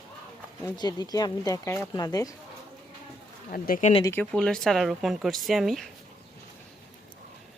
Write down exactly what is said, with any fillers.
যেদিকে আমি দেখাই আপনাদের। আর দেখেন এদিকে ফুলের চারা রোপণ করছি আমি।